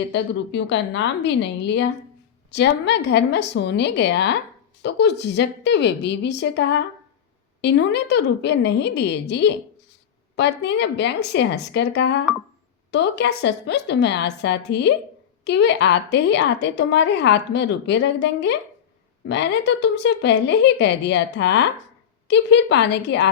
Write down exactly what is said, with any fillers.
तक रुपयों का नाम भी नहीं लिया। जब मैं घर में सोने गया तो कुछ झिझकते हुए बीवी से कहा, इन्होंने तो रुपये नहीं दिए जी। पत्नी ने व्यंग से हंसकर कहा, तो क्या सचमुच तुम्हें आशा थी कि वे आते ही आते तुम्हारे हाथ में रुपये रख देंगे? मैंने तो तुमसे पहले ही कह दिया था कि फिर पाने की